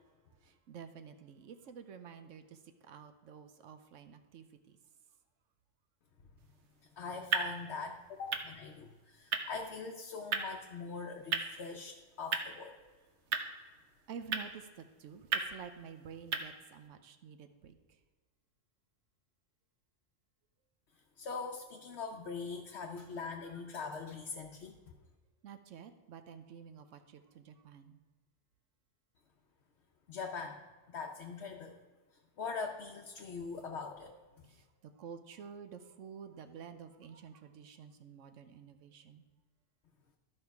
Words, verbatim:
Definitely, it's a good reminder to seek out those offline activities. I find that when I do, I feel so much more refreshed afterward. I've noticed that too. It's like my brain gets a much needed break. So, speaking of breaks, have you planned any travel recently? Not yet, but I'm dreaming of a trip to Japan. Japan, that's incredible. What appeals to you about it? The culture, the food, the blend of ancient traditions and modern innovation.